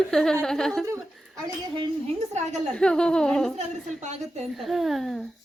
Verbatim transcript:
ಅವಳಿಗೆ ಹೆಂಗಸರಾಗಲ್ಲ, ಹೆಂಗಸರಾದ್ರೆ ಸ್ವಲ್ಪ ಆಗುತ್ತೆ ಅಂತ.